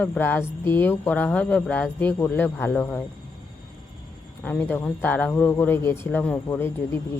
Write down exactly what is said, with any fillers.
Brush দিয়েও করা হয় বা ব্রাশ দিয়ে করলে ভালো হয়। আমি তখন তাড়াহুড়ো করে গেছিলাম ওপরে, যদি বৃষ্টি